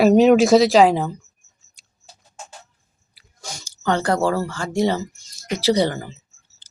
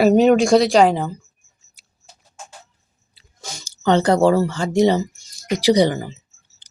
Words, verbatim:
এমনি রুটি খেতে চায় না, হালকা গরম ভাত দিলাম, কিচ্ছু খেলো না।